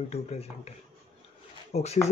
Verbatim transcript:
to present. Oxygen